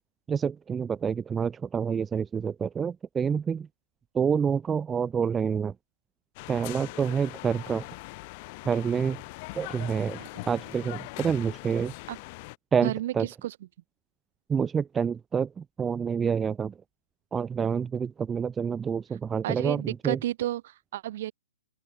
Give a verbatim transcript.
जैसे तुमने बताया कि तुम्हारा छोटा भाई ये सारी चीज़ें कर रहा है, तो कहीं ना कहीं दो लोगों का और रोल है इनमें। पहला तो है घर का। घर में जो है आजकल का- पता है मुझे अब टेंथ घर में तक किसको समझे? मुझे टेंथ तक फोन नहीं दिया गया था। और इलेवेंथ में भी तब मिला जब मैं दूर से बाहर चला गया, अरे और मुझे दिक्कत ही तो अब यही